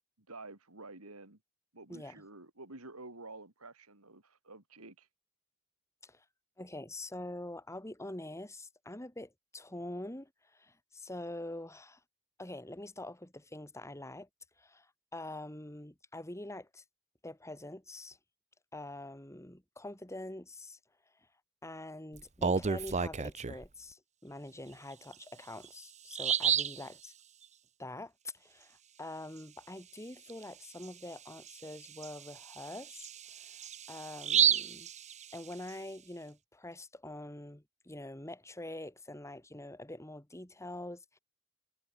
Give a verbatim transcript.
dived right in. What was yeah. your what was your overall impression of of Jake? Okay, so I'll be honest, I'm a bit torn. So, okay, let me start off with the things that I liked. Um, I really liked their presence, um, confidence, and Alder Flycatcher managing high touch accounts. So I really liked that. Um, but I do feel like some of their answers were rehearsed. Um, and when I, you know, pressed on, you know, metrics and like, you know, a bit more details,